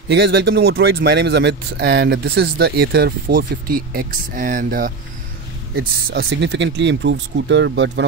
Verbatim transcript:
Hey guys, welcome to Motoroids. My name is Amit and this is the Ather four fifty X, and uh, it's a significantly improved scooter, but one of